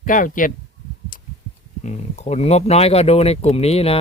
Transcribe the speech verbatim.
เก้าเจ็ดคนงบน้อยก็ดูในกลุ่มนี้นะ